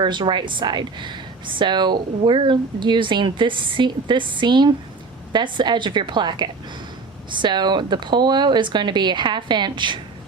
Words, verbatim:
right side. So we're using this this seam, that's the edge of your placket. So the polo is going to be a half inch